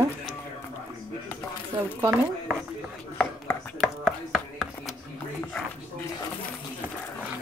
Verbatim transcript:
So comment.